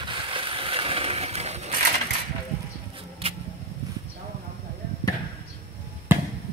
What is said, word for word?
(no speech)